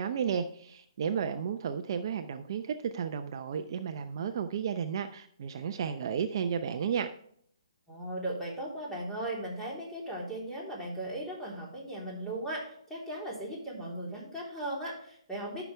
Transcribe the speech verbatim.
nhóm này nè. Nếu mà bạn muốn thử thêm cái hoạt động khuyến khích tinh thần đồng đội để mà làm mới không khí gia đình á, mình sẵn sàng gợi ý thêm cho bạn á nha. Ồ, được vậy tốt quá bạn ơi, mình thấy mấy cái trò chơi nhóm mà bạn gợi ý rất là hợp với nhà mình luôn á, chắc chắn là sẽ giúp cho mọi người gắn kết hơn á. Vậy không biết